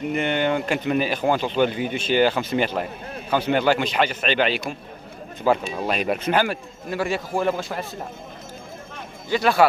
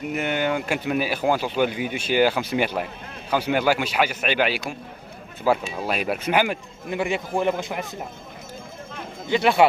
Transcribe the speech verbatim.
كنتمنى الاخوان توصلوا الفيديو شي خمسمية لايك. خمسمية لايك ماشي حاجه صعيبه عليكم. تبارك الله. الله يبارك. محمد النمر ديالك اخويا، الا بغى شي واحد السلعه جات لها